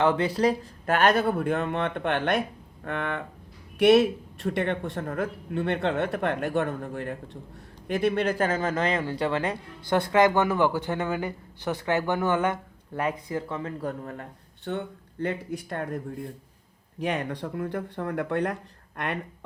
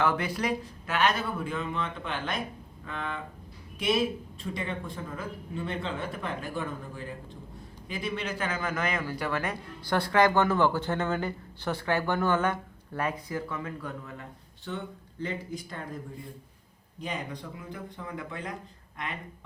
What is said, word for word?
Obviously र आजको भिडियोमा म तपाईहरुलाई केही छुटेका क्वेशनहरु न्युमेरिकलहरु तपाईहरुलाई गराउन गइरहेको छु। यदि मेरो च्यानलमा नयाँ हुनुहुन्छ भने सब्स्क्राइब गर्नु भएको छैन भने सब्स्क्राइब गर्नु होला, लाइक शेयर कमेन्ट गर्नु होला। So let start the video. यहाँ हेर्न सक्नुहुन्छ सबभन्दा पहिला एन्ड